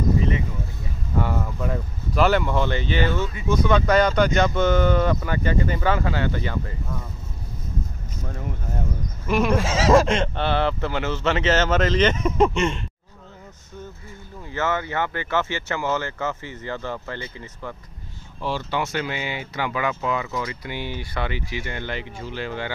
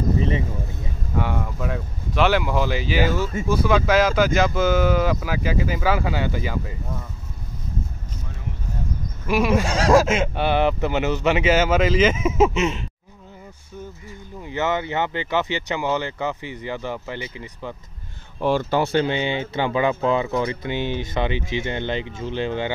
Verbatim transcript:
Feeling हो रही है। हाँ बड़ा जालिम माहौल है ये। उस वक्त आया था जब अपना क्या कहते हैं इमरान खान आया था यहाँ पे। मनहूस आया अब तो मनहूस बन गया है हमारे लिए। यार यहाँ पे काफ़ी अच्छा माहौल है, काफ़ी ज़्यादा पहले की निस्बत। और तौसे में इतना बड़ा पार्क और इतनी सारी चीज़ें लाइक झूले वगैरह